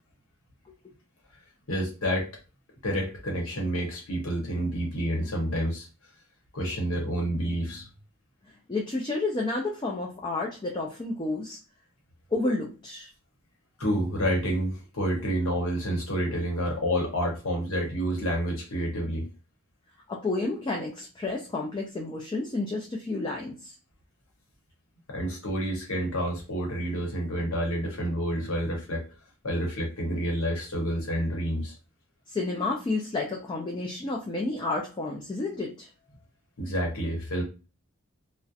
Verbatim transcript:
Yes, that direct connection makes people think deeply and sometimes question their own beliefs. Literature is another form of art that often goes overlooked. True, writing, poetry, novels, and storytelling are all art forms that use language creatively. A poem can express complex emotions in just a few lines. And stories can transport readers into entirely different worlds while, reflect, while reflecting real life struggles and dreams. Cinema feels like a combination of many art forms, isn't it? Exactly. Film